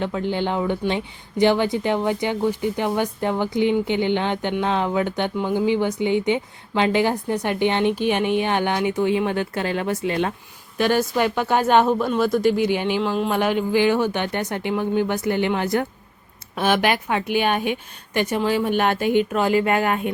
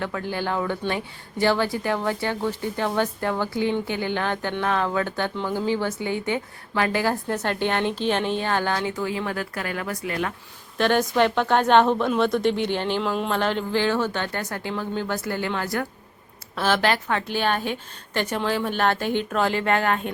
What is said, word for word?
पडलेला आवडत नाही. जेव्हाची तेव्हाच्या गोष्टी तेव्हाच तेव्हा क्लीन केलेल्या त्यांना आवडतात. मग मी बसले इथे भांडे घासण्यासाठी आणि की याने आला आणि तोही मदत करायला बसलेला. तर स्वयंपाक आज आहो बनवत होते बिर्याणी. मग मला वेळ होता त्यासाठी मग मी बसलेले. माझं बॅग फाटली आहे त्याच्यामुळे म्हणलं आता ही ट्रॉली बॅग आहे